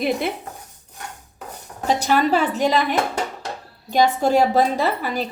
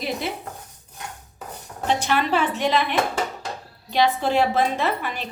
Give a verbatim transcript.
घेते. आता छान भाजलेला आहे. गॅस करूया बंद आणि